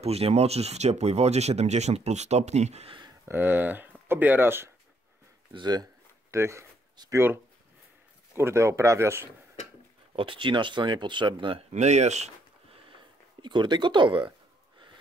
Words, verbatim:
Później moczysz w ciepłej wodzie, siedemdziesiąt plus stopni. E, obierasz z tych z piór. Kurde, oprawiasz, odcinasz co niepotrzebne, myjesz i kurde, gotowe.